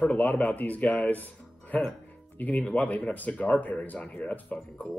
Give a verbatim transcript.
Heard a lot about these guys. You can even, wow, they even have cigar pairings on here. That's fucking cool.